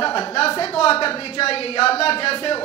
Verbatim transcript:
अल्लाह से दुआ करनी चाहिए, या अल्लाह जैसे